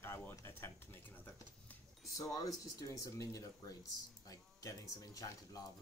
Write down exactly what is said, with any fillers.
I won't attempt to make another. So I was just doing some minion upgrades, like getting some enchanted lava